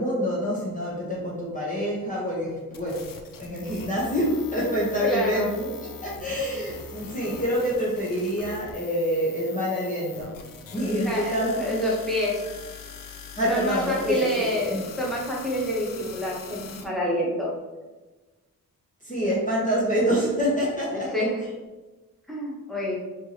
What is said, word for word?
mundo, ¿no? Si no depende con tu pareja o el, bueno, en el gimnasio, lamentablemente. Sí, creo que preferiría eh, el mal aliento. Y claro, en los pies. Ah, son, no, más fáciles, son más fáciles de disimular que el mal aliento. Sí, espantas menos. Sí. Oye.